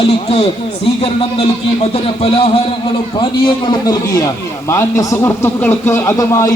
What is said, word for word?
മാലിക് സ്വീകരണം നൽകി മധുര പലഹാരങ്ങളും പാനീയങ്ങളും നൽകിയ മാന്യ സുഹൃത്തുക്കൾക്ക് അതുമായി